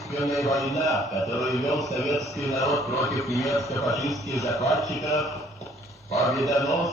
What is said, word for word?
Отечественная война, которую вел советский народ против немецко-фашистских захватчиков, победоносна.